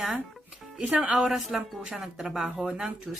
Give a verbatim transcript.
Isang oras lang po siya nagtrabaho ng Tuesday.